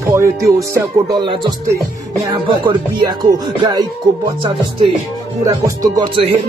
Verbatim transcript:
भयो त्यो स्याउको डल्ला जस्तै यहाँ बकर बियाको गाईको बच्चा जस्तै कुरा कस्तो गर्छ हेर्नु